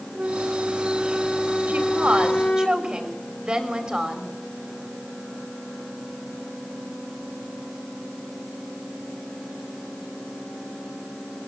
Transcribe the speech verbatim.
She paused, choking, then went on.